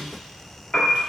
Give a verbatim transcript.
(no speech)